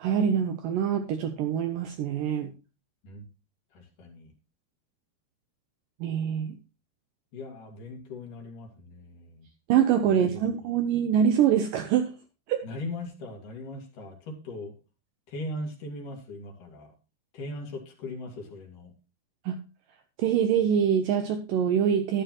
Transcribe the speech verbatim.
流行りなのかなってちょっと思いますね。うん、確かに。ねえ。いやー、勉強になりますね。なんかこれ参え考になりそうですか？ー、なりました、なりました。ちょっと提案してみます、今から。提案書作ります、それの。あ、ぜひぜひ、じゃあちょっと良い提